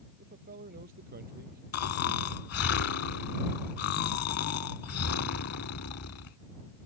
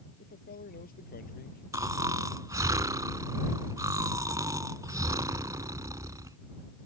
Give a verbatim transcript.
if a feller knows the country.